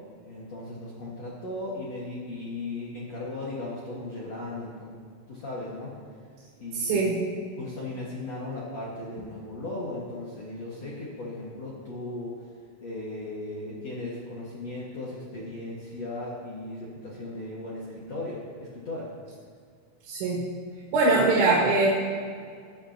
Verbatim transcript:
Entonces nos contrató y me, y me encargó, digamos, todo un rebranding, tú sabes, ¿no? Y Sí, justo a mí me asignaron la parte del nuevo logo. Entonces yo sé que, por ejemplo, tú eh, tienes conocimientos, experiencia y reputación de buen escritorio, escritora. sí. Bueno, mira, eh,